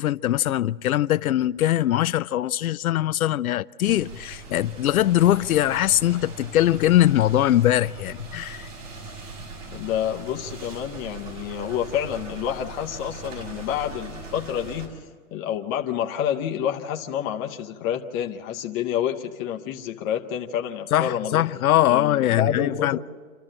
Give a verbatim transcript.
أنت مثلًا الكلام ده كان من كام عشرة، خمستاشر سنة مثلًا يا كتير، يعني لغاية دلوقتي أنا حاسس إن أنت بتتكلم كأن الموضوع امبارح يعني. ده بُص كمان يعني هو فعلًا الواحد حَس أصلًا إن بعد الفترة دي ال أو بعد المرحلة دي، الواحد حَس إن هو ما عملش ذكريات تاني، حَس الدنيا وقفت كده ما فيش ذكريات تاني فعلًا يعني في شهر صح، رمضان، صح، آه، آه، يعني من بعد أيوه الفترة فعلًا.